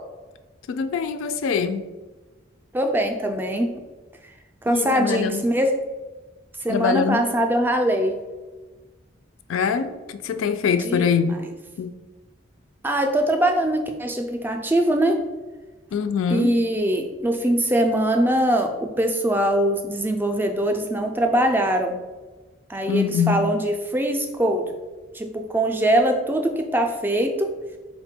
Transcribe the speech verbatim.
Tudo bem, e você? Tô bem também. E aí, Cansadinho. Esse trabalhando, mês, semana trabalhando? passada eu ralei É? O que que você tem feito por aí? demais. Ah, eu tô trabalhando na creche de aplicativo, né? Uhum. E no fim de semana o pessoal, os desenvolvedores não trabalharam. Aí eles falam Uhum. de freeze code, tipo, congela tudo que tá feito